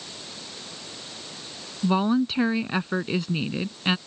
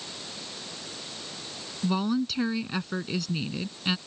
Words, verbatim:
Voluntary effort is needed, and